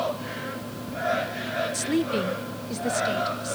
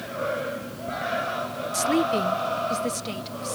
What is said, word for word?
Sleeping is the state